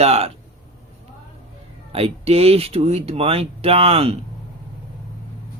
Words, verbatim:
I taste with my tongue.